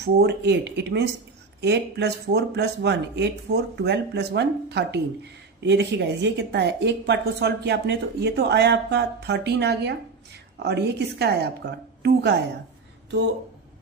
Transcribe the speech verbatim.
four, eight. It means eight plus four plus one, eight, four, twelve plus one, thirteen. ये देखिए guys, ये कितना है, एक पार्ट को सॉल्व किया आपने तो ये तो आया आपका थर्टीन आ गया, और ये किसका आया आपका टू का आया। तो